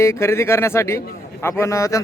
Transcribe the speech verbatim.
खरेदी करण्यासाठी आपण त्यांचा